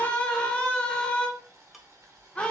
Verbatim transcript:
(no speech)